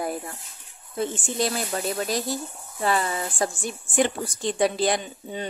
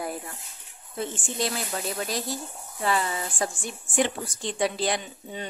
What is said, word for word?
जाएगा। तो इसीलिए मैं बड़े बड़े ही सब्ज़ी सिर्फ उसकी डंडियाँ